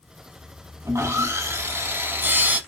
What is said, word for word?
(no speech)